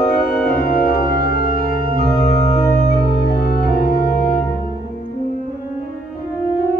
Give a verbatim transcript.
(no speech)